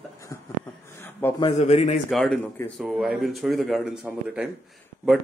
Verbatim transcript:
Papma is a very nice garden, okay, so I will show you the garden some other time. But